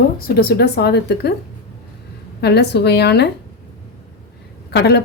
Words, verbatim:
சுட சுட சாதத்துக்கு நல்ல சுவையான கடலை